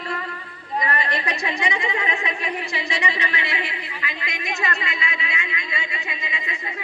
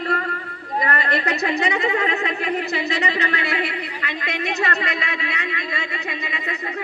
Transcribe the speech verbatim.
एका चंदनाच्या झाडासारखे हे चंदनाप्रमाणे आहे आणि त्यांनी जे आपल्याला ज्ञान दिलं ते चंदनाचं